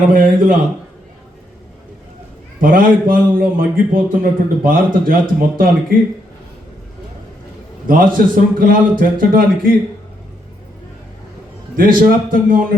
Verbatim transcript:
నలభై ఐదుల పరాయి పాలనలో మగ్గిపోతున్నటువంటి భారత జాతి మొత్తానికి దాస్య శృంఖలాలు తెంచడానికి దేశవ్యాప్తంగా ఉన్న